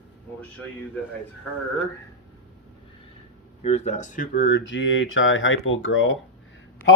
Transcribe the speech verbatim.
we'll show you guys her. Here's that Super G H I Hypo Girl.